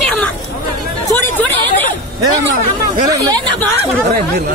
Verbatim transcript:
छोड़ी छोड़ी